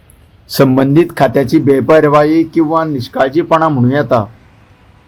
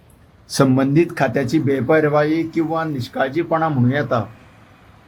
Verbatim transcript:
संबंधित खात्याची बेपर्वाई किंवा निष्काळजीपणा म्हणू येता.